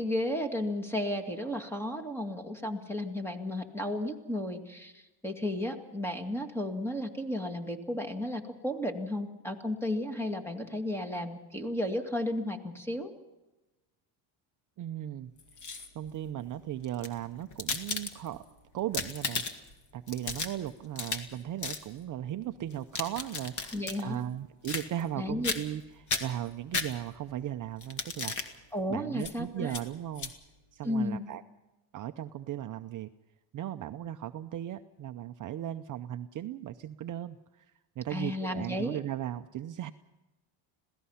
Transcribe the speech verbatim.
Ghế ở trên xe thì rất là khó, đúng hông? Ngủ xong sẽ làm cho bạn mệt, đau nhức người. Vậy thì á, bạn á, thường á là cái giờ làm việc của bạn á là có cố định hông? Ở công ty á, hay là bạn có thể dà làm, kiểu, giờ giấc hơi linh hoạt một xíu? Ừm, công ty mình á thì giờ làm nó cũng khó cố định nha bạn, đặc biệt là nó có luật là mình thấy là nó cũng, gọi là, hiếm công ty nào khó là, Vậy hả? à, chỉ được ra vào Là công cái gì? ty vào những cái giờ mà không phải giờ làm thôi. Tức là Ủa, bạn là đến sao chín ta? giờ, đúng hông? Xong rồi là Ừm. bạn ở trong công ty bạn làm việc, nếu mà bạn muốn ra khỏi công ty á là bạn phải lên phòng hành chính bạn xin một cái đơn, người ta duyệt À, cho làm bạn thì mới được giấy. ra vào, chính xác.